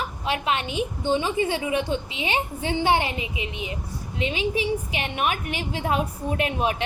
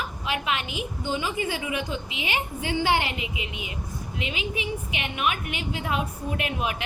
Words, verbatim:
और पानी दोनों की ज़रूरत होती है ज़िंदा रहने के लिए। Living things can not live without food and water.